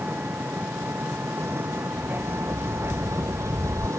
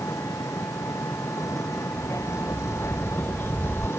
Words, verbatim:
(no speech)